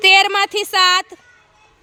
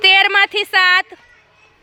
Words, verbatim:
તેરમાંથી સાત,